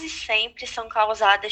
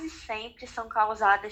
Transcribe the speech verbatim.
sempre são causadas